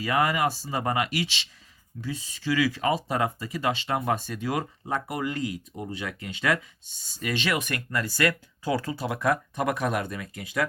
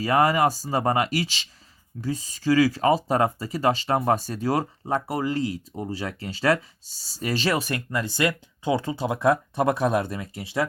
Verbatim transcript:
Yani aslında bana iç büskürük alt taraftaki taştan bahsediyor. Lakolit olacak gençler. Jeosenkler ise tortul tabaka tabakalar demek gençler.